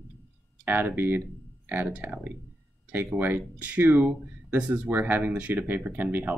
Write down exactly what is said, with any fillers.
add a bead, add a tally. Takeaway two, this is where having the sheet of paper can be helpful.